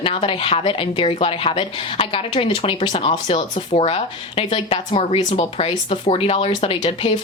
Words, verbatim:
now that I have it, I'm very glad I have it. I got it during the twenty percent off sale at Sephora, and I feel like that's a more reasonable price. The forty dollars that I did pay